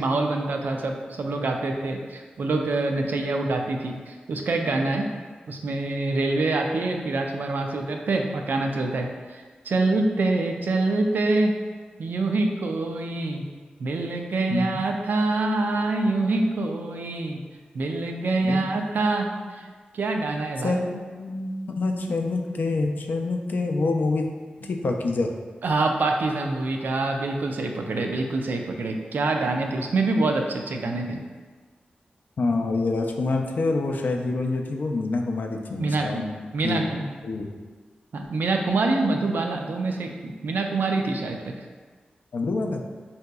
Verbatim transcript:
माहौल बनता था, सब सब लोग गाते थे, वो लोग नचैया वो गाती थी। उसका एक गाना है, उसमें रेलवे आती है, फिर राजकुमार वहाँ से उतरते और गाना चलता है, चलते चलते यूं ही कोई मिल गया था, यूं ही कोई मिल गया था। क्या गाना है सर? चलते चलते वो मूवी थी पाकीज़ा। हाँ, पाकीज़ा मूवी का, बिल्कुल सही पकड़े, बिल्कुल सही पकड़े। क्या गाने थे उसमें भी, बहुत अच्छे अच्छे गाने थे। हाँ, ये राजकुमार थे और वो शायद हीरोइन जो थी वो मीना कुमारी थी मीना शायद। मीना हाँ, मीना कुमारी, मधुबाला, दो में से मीना कुमारी थी शायद तक। मधुबाला